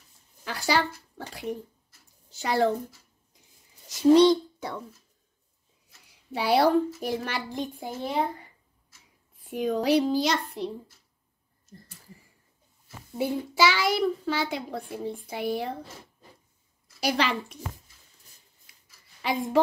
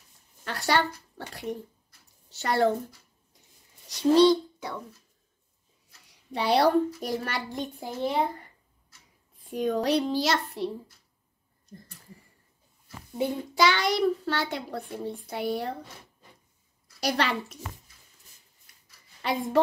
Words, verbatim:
עכשיו מתחילים. שלום, שמי תום, והיום נלמד לצייר ציורים יפים. בינתיים מה אתם רוצים לצייר? הבנתי. אז בואו